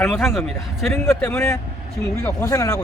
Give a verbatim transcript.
잘못한 겁니다. 저런 것 때문에 지금 우리가 고생을 하고